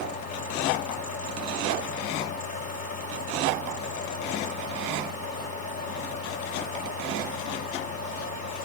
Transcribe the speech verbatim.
(no speech)